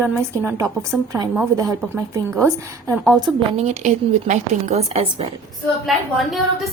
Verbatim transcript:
on my skin on top of some primer with the help of my fingers, and I'm also blending it in with my fingers as well. So I applied one layer of this